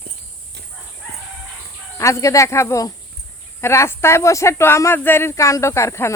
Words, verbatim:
আজকে দেখাবো রাস্তায় বসে টোয়া মাছ জারির কাণ্ড কারখানা।